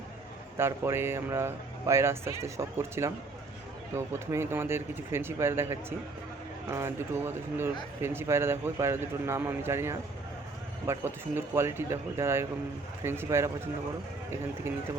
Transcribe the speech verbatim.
তারপরে আমরা পায়রা আস্তে আস্তে শখ করছিলাম। তো প্রথমেই তোমাদের কিছু ফেন্সি পায়রা দেখাচ্ছি। দুটো কত সুন্দর ফেন্সি পায়রা দেখো। ওই পায়রা দুটোর নাম আমি জানি না, বাট কত সুন্দর কোয়ালিটি দেখো। যারা এরকম ফেন্সি পায়রা পছন্দ করো এখান থেকে নিতে পারো।